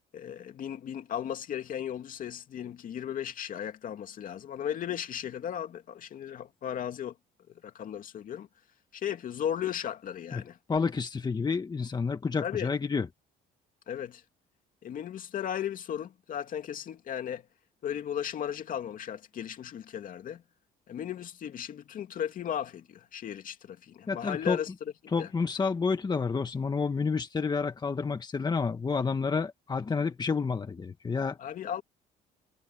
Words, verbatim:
E, bin, bin alması gereken yolcu sayısı diyelim ki yirmi beş kişi ayakta alması lazım. Adam elli beş kişiye kadar aldı. Şimdi farazi rakamları söylüyorum. Şey yapıyor, zorluyor şartları yani. Balık istifi gibi insanlar kucak Tabii. kucağa gidiyor. Evet. E, minibüsler ayrı bir sorun. Zaten kesinlikle yani böyle bir ulaşım aracı kalmamış artık gelişmiş ülkelerde. E, minibüs diye bir şey bütün trafiği mahvediyor. Şehir içi trafiğini. Ya Mahalle top, arası trafiğinde. Toplumsal boyutu da var dostum. Onu o minibüsleri bir ara kaldırmak istediler ama bu adamlara alternatif bir şey bulmaları gerekiyor. Ya Abi al